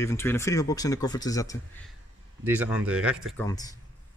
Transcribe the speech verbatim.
Eventueel een frigobox in de koffer te zetten. Deze aan de rechterkant